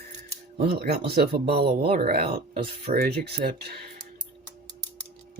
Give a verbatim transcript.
Well, I got myself a bottle of water out of the fridge, except